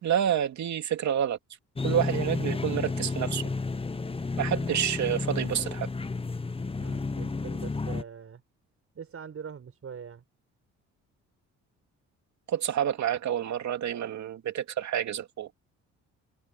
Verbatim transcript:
لا، دي فكرة غلط. كل واحد هناك بيكون مركز في نفسه، محدش فاضي يبص لحد. يمكن بس آه، لسه عندي رهبة شوية يعني. خد صحابك معاك أول مرة، دايما بتكسر حاجز الخوف.